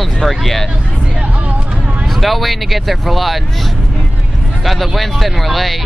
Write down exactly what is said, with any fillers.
yet. Still waiting to get there for lunch. Got the Winston, we're late.